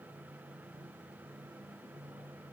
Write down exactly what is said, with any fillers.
(no speech)